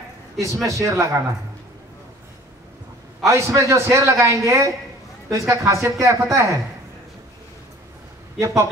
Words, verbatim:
इसमें शेयर लगाना है। और इसमें जो शेयर लगाएंगे तो इसका खासियत क्या है पता है? ये